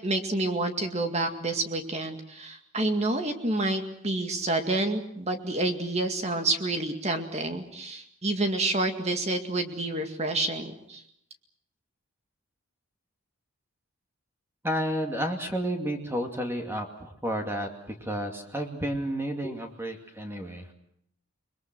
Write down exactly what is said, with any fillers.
makes me want to go back this weekend. I know it might be sudden, but the idea sounds really tempting. Even a short visit would be refreshing. I'd actually be totally up for that because I've been needing a break anyway.